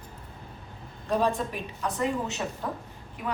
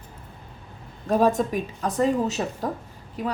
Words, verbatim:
गव्हाचं पीठ असंही होऊ शकतं.